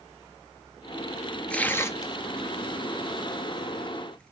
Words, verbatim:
(no speech)